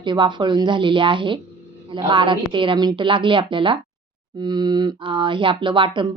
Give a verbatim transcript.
आपले वाफळून झालेले आहे. याला बारा ते तेरा मिनटं लागले आपल्याला. हे आपलं वाटण